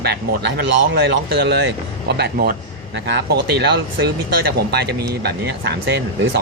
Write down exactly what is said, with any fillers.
แบตหมดแล้วให้มันร้องเลยร้องเตือนเลยว่าแบตหมดนะครับปกติแล้วซื้อมิเตอร์จากผมไปจะมีแบบนี้สามเส้นหรือ